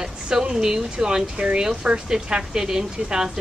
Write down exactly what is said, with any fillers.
So new to Ontario, first detected in two thousand